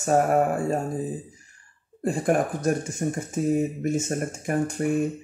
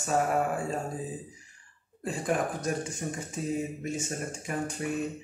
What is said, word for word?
يعني wixii kale aad ku dardisan kartid please select country